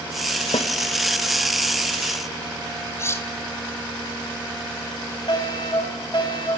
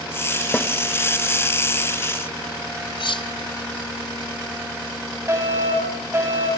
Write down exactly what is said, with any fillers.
(no speech)